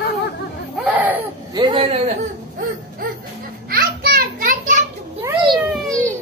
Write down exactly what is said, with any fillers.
दे दे दे